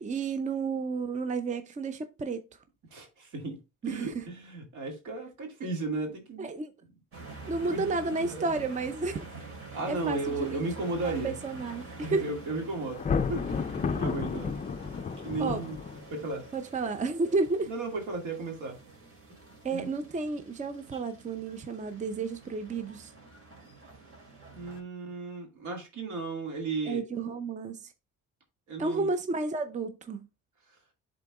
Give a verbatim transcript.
E no, no live action deixa preto. Sim. Aí fica, fica difícil, né? Tem que. É, n- não muda nada na história, mas Ah, é não, fácil de eu, eu me identificar o incomodaria. personagem. Eu, eu me incomodo. Realmente. Acho que Ó, nem. Pode falar. pode falar. Não, não, pode falar, você ia começar. É, não tem. Já ouviu falar de um anime chamado Desejos Proibidos? Hum, acho que não. É Ele. de romance. Eu É um não. romance mais adulto.